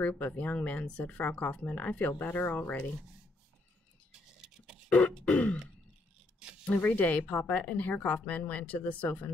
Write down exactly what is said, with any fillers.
group of young men, said Frau Kaufmann. I feel better already. Every day, Papa and Herr Kaufmann went to the Stoffen